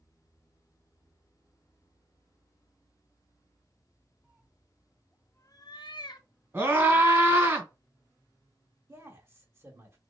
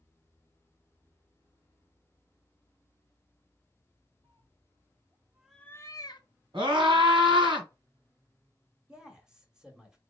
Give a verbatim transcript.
Ah! Yes, said my